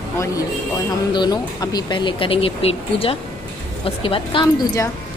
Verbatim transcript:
और ये और हम दोनों अभी पहले करेंगे पेट पूजा, उसके बाद काम दूजा।